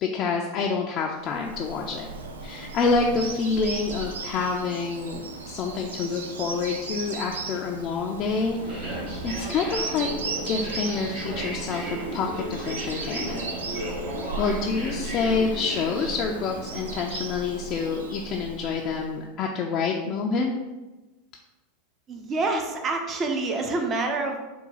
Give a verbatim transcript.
because I don't have time to watch it. I like the feeling of having something to look forward to after a long day. It's kind of like gifting your future self a pocket of entertainment. Well, do you save shows or books intentionally so you can enjoy them at the right moment? Yes, actually, as a matter of